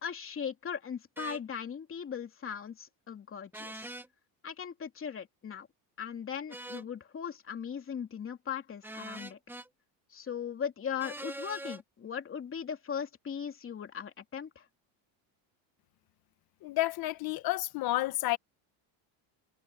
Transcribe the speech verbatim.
A shaker inspired dining table sounds uh, gorgeous. I can picture it now. And then you would host amazing dinner parties around it. So, with your woodworking, what would be the first piece you would uh, attempt? Definitely a small side